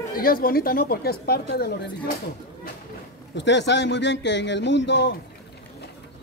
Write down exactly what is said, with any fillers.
Ella es bonita no porque es parte de lo religioso. Ustedes saben muy bien que en el mundo